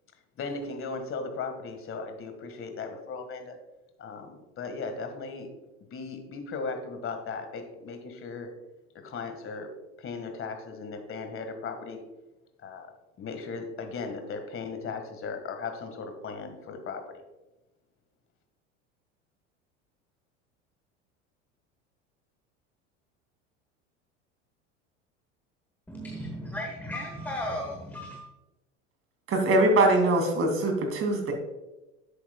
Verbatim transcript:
Vanda can go and sell the property. So I do appreciate that referral, Vanda. Um, but yeah, definitely be be proactive about that, make, making sure your clients are paying their taxes, and if they inherit a property, uh, make sure again that they're paying the taxes or, or have some sort of plan for the property. Great info. Because everybody knows for Super Tuesday.